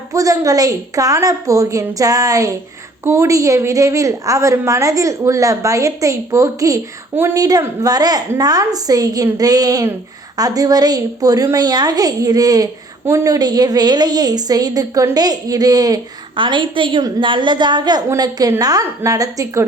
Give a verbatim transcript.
அற்புதங்களை காணப்போகின்றாய். கூடிய விரைவில் அவர் மனதில் உள்ள பயத்தை போக்கி உன்னிடம் வர நான் செய்கின்றேன். அதுவரை பொறுமையாக இரு. உன்னுடைய வேலையை செய்து கொண்டே இரு. அனைத்தையும் நல்லதாக உனக்கு நான் நடத்தி கொடு